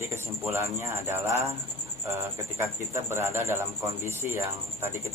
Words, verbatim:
Jadi kesimpulannya adalah e, ketika kita berada dalam kondisi yang tadi kita